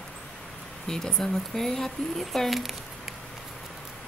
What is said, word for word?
He doesn't look very happy either.